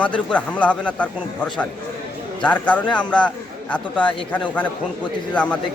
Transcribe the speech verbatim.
আমাদের উপরে হামলা হবে না তার কোনো ভরসা নেই, যার কারণে আমরা এতটা এখানে ওখানে ফোন করতেছি যে আমাদের